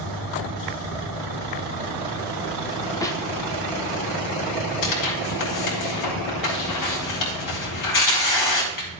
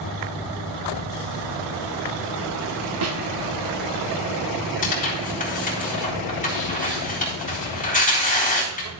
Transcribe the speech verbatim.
(no speech)